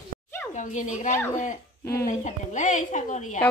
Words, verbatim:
Kau gini gerak le, mulai sadeng le, sagori ya.